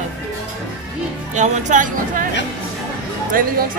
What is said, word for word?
Y'all want to try? You want to try it? Yep. Baby, you want to try?